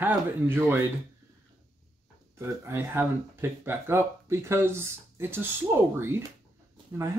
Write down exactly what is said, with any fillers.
have enjoyed that I haven't picked back up because it's a slow read, and I